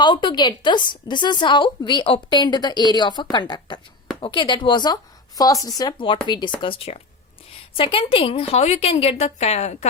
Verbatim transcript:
How to get this? This is how we obtained the area of a conductor. Okay, that was a first step what we discussed here. Second thing, how you can get the